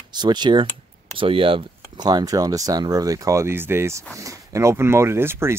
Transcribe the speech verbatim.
switch here. So you have climb, trail, and descend, whatever they call it these days. In open mode, it is pretty